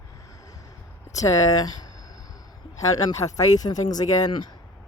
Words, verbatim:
to help them have faith in things again.